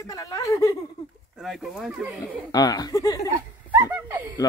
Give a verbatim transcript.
Ah.